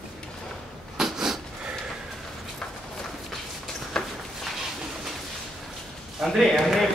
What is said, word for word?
Андрей, Андрей.